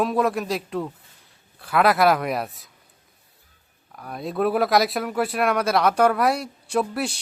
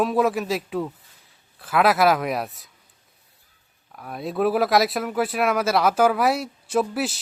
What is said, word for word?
লোমগুলো কিন্তু একটু খাড়া খাড়া হয়ে আছে। আর এই গরুগুলো কালেকশন করেছিলেন আমাদের আতর ভাই। চব্বিশ